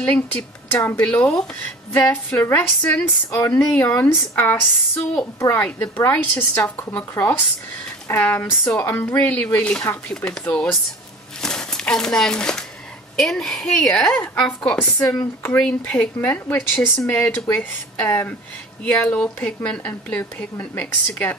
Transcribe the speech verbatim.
linked it down below. Their fluorescents or neons are so bright, the brightest I've come across, um, so I'm really really happy with those. And then in here I've got some green pigment which is made with um, yellow pigment and blue pigment mixed together.